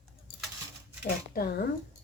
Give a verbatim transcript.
একটা আম